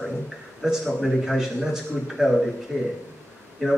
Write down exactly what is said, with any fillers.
That's not medication, that's good palliative care. You know,